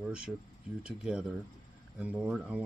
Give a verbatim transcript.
worship you together. And Lord, I want